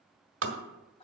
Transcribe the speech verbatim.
(no speech)